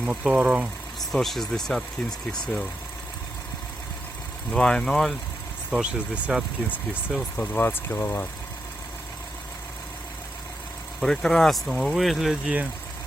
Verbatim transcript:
мотором сто шістдесят кінських сил. два і ноль, сто шістдесят кінських сил, сто двадцять кіловат. В прекрасному вигляді.